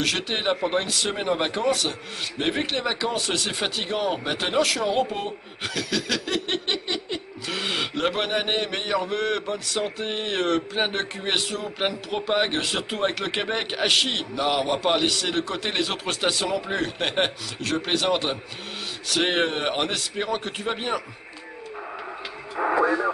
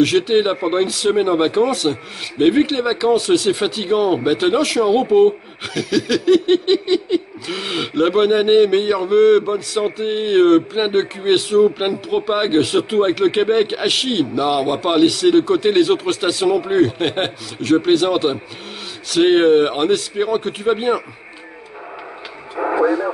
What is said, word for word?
J'étais là pendant une semaine en vacances, mais vu que les vacances c'est fatigant, maintenant je suis en repos. La bonne année, meilleurs vœux, bonne santé, euh, plein de Q S O, plein de propag, surtout avec le Québec, Hachi. Non, on va pas laisser de côté les autres stations non plus. Je plaisante. C'est euh, en espérant que tu vas bien.